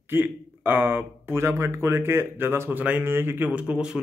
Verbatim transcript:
कि पूजा भट्ट को लेके ज़्यादा सोचना ही नहीं है, क्योंकि उसको वो